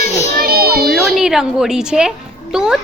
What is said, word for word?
ફૂલોની રંગોળી છે. તો